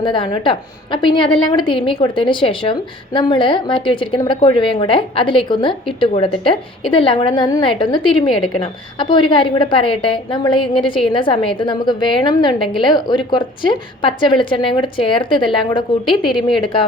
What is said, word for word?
ാണ് കേട്ടോ. അപ്പോൾ ഇനി അതെല്ലാം കൂടെ തിരുമ്മി കൊടുത്തതിന് ശേഷം നമ്മൾ മാറ്റി വെച്ചിരിക്കുന്ന നമ്മുടെ കൊഴുവയും കൂടെ അതിലേക്കൊന്ന് ഇട്ട് കൊടുത്തിട്ട് ഇതെല്ലാം കൂടെ നന്നായിട്ടൊന്ന് തിരുമ്മിയെടുക്കണം. അപ്പോൾ ഒരു കാര്യം കൂടെ പറയട്ടെ, നമ്മൾ ഇങ്ങനെ ചെയ്യുന്ന സമയത്ത് നമുക്ക് വേണം എന്നുണ്ടെങ്കിൽ ഒരു കുറച്ച് പച്ച വെളിച്ചെണ്ണയും കൂടെ ചേർത്ത് ഇതെല്ലാം കൂടെ കൂട്ടി തിരുമ്മിയെടുക്കാം.